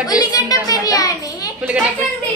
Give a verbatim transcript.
ఉల్లిగడ్డ బిర్యానీ